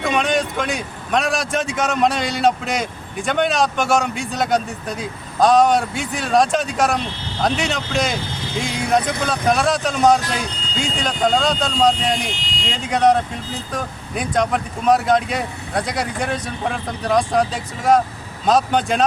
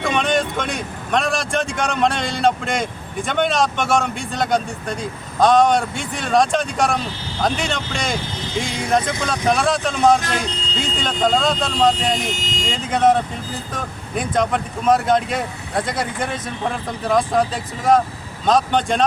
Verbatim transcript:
మనం వేసుకొని మన రాజ్యాధికారం మనం వెళ్ళినప్పుడే నిజమైన ఆత్మగౌరవం బీసీలకు అందిస్తుంది. ఆ బీసీల రాజ్యాధికారం అందినప్పుడే ఈ రజకుల తలరాతలు మారుతాయి, బీసీల తలరాతలు మారుతాయని వేదిక ద్వారా పిలుపునిస్తూ నేను చాపర్తి కుమార్ గాడిగే రజక రిజర్వేషన్ పోరాట సమితి రాష్ట్ర అధ్యక్షులుగా మహాత్మా జనా